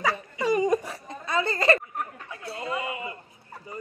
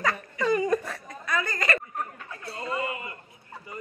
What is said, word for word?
Ali